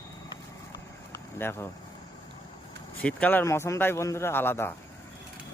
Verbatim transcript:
দেখো শীতকালের মৌসুমটাই বন্ধুরা আলাদা।